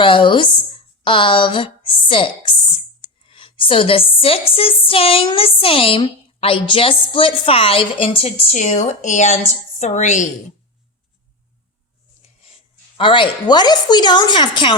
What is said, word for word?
rows of six. So the six is staying the same. I just split five into two and three. All right, what if we don't have count?